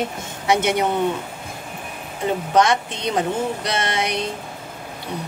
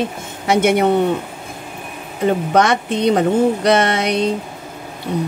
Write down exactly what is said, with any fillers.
Nandyan yung alugbati, malunggay,